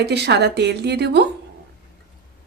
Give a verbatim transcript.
একটু সাদা তেল দিয়ে দেব।